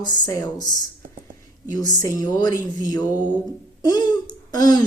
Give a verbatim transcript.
aos céus. E o Senhor enviou um anjo